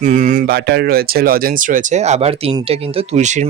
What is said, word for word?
butter রয়েছে, lozenges রয়েছে, আবার তিনটে কিন্তু তুলসীর